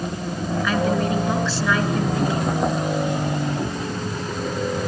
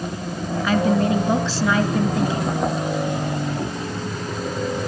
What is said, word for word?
Anthony Revox nineteen eighty-five.